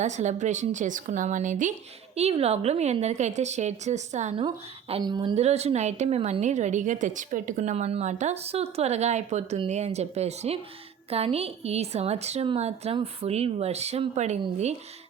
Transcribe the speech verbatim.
Celebration చేసుకున్నాం అనేది ఈ వ్లాగ్లో మీ అందరికీ అయితే షేర్ చేస్తాను. అండ్ ముందు రోజు నైటే మేము అన్నీ రెడీగా తెచ్చి పెట్టుకున్నాం అనమాట. సో త్వరగా అయిపోతుంది అని చెప్పేసి. కానీ ఈ సంవత్సరం మాత్రం ఫుల్ వర్షం పడింది.